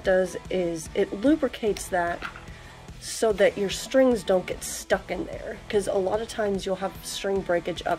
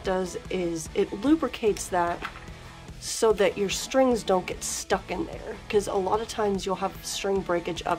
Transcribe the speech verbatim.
does is it lubricates that so that your strings don't get stuck in there, because a lot of times you'll have string breakage up